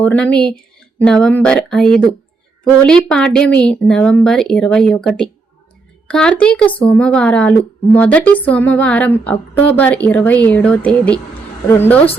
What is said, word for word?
పౌర్ణమి November ఐదు, పోలీ పాడ్యమి నవంబర్ ఇరవై ఒకటి. కార్తీక సోమవారాలు. మొదటి సోమవారం అక్టోబర్ ఇరవై ఏడో తేదీ, రెండో